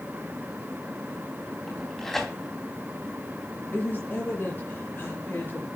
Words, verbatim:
It is evident, compared to